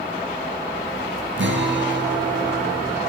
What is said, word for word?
(no speech)